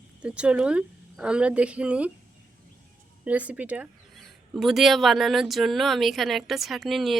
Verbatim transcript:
তো চলুন আমরা দেখে নিই রেসিপিটা। বুঁদিয়া বানানোর জন্য আমি এখানে একটা ছাঁকনি নিয়ে